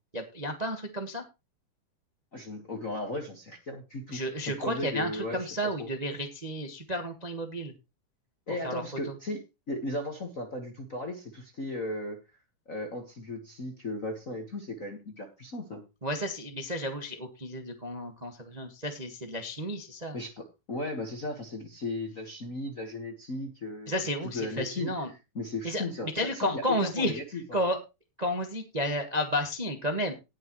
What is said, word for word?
Il y a, y a pas un truc comme ça? Je, en vrai, j'en sais rien du tout. Je, je crois qu'il y avait un truc ouais, comme ça où ils devaient rester super longtemps immobiles pour et faire leurs photos. Les inventions dont on n'a pas du tout parlé, c'est tout ce qui est euh, euh, antibiotiques, vaccins et tout, c'est quand même hyper puissant ça. Ouais, ça, mais ça, j'avoue, j'ai aucune idée de comment, comment ça fonctionne. Ça, c'est de la chimie, c'est ça? Mais je sais pas. Ouais, bah c'est ça, c'est de la chimie, de la génétique. Euh, ça, c'est ouf, c'est fascinant. Mais c'est fou ça. Mais t'as vu, quand, quand on se dit, quand, quand on se dit qu'il y a. Ah bah si, quand même.